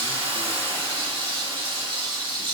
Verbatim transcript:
(no speech)